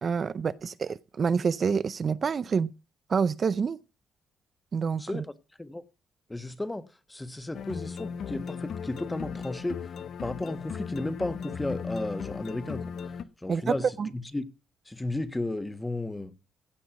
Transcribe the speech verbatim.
Euh, ben, c'est- manifester, ce n'est pas un crime, pas aux États-Unis. Ce Donc, n'est euh, pas un crime, non. Mais justement, c'est c'est cette position qui est parfaite, qui est totalement tranchée par rapport à un conflit qui n'est même pas un conflit à- à- genre américain, quoi. Genre, au final, si tu exactement. me dis, si tu me dis qu'ils vont, euh,